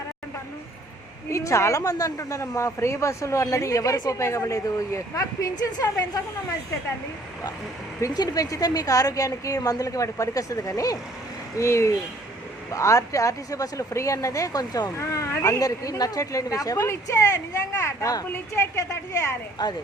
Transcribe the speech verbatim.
ఇది చాలా మంది అంటున్నారమ్మా ఫ్రీ బస్సులు అన్నది ఎవరికి ఉపయోగం లేదు. పింఛన్ పెంచితే మీకు ఆరోగ్యానికి మందులకి వాటి పనికొస్తుంది, కానీ ఈ ఆర్టీ ఆర్టీసీ బస్సులు ఫ్రీ అన్నదే కొంచెం అందరికి నచ్చట్లేని విషయం. అదే